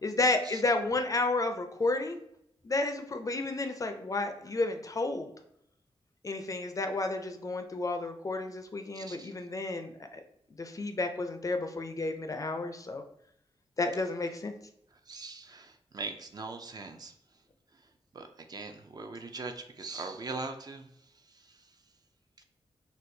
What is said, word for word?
Is that is that one hour of recording that is approved? But even then, it's like, why you haven't told anything? Is that why they're just going through all the recordings this weekend? But even then, uh, the feedback wasn't there before you gave me the hours, so that doesn't make sense. Makes no sense. But again, who are we to judge? Because are we allowed to?